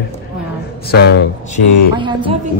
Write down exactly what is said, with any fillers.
Yeah. So she. My hands have been